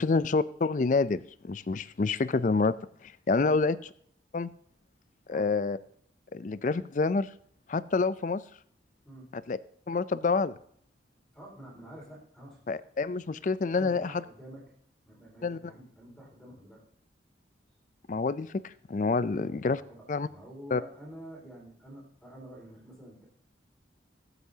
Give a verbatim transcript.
فكرة ان شغل- شغلي نادر، مش مش مش فكرة المرتب. يعني انا لو لقيت شغل أصلاً، آه لجرافيك ديزاينر حتى لو في مصر، مم. هتلاقي المرتب ده اعلى. اه، ما انا ما أنا عارف، لا انا اقصد فهي مش مشكلة ان انا الاقي متاح حد. قدامك. ما ما- ما- إن أنا- هل متاح قدامك ولا لا؟ ما هو دي الفكرة ان هو الجرافيك ما ديزاينر. ما هو انا يعني انا انا رايي انك مثلا